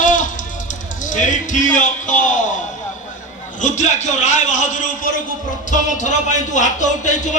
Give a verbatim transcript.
रुद्राक्ष राय बहादुर उपरकू प्रथम थर तू हाथ उठे